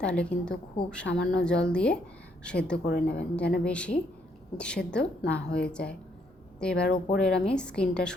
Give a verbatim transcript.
তাহলে কিন্তু খুব সামান্য জল দিয়ে সেদ্ধ করে নেবেন, যেন বেশি সেদ্ধ না হয়ে যায়। তো এবার ওপরের আমি স্কিনটা